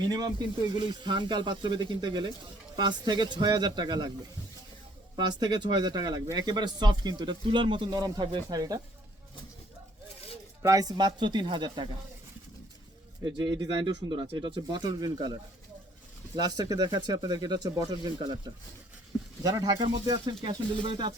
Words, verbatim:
Minimum কিন্তু এগুলো স্থানকাল পাত্রভেদে কিনতে গেলে পাঁচ থেকে ছয় হাজার টাকা লাগবে, পাঁচ থেকে ছয় হাজার টাকা লাগবে। একেবারে সফট কিন্তু, এটা তুলার মতো নরম থাকবে শাড়িটা। প্রাইস মাত্র তিন হাজার টাকা। এই যে এই ডিজাইনটাও সুন্দর আছে, এটা হচ্ছে বটল গ্রিন কালার। লাস্ট একটা দেখাচ্ছি আপনাদেরকে, এটা হচ্ছে বটল গ্রিন কালারটা। যারা ঢাকার মধ্যে আছেন ক্যাশ অন ডেলিভারিতে আজকে